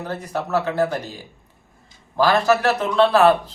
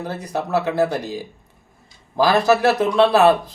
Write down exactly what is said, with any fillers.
केंद्राची स्थापना करण्यात आली आहे. महाराष्ट्रातल्या तरुणांना